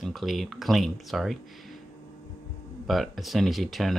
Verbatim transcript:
and clean, clean, sorry. But as soon as you turn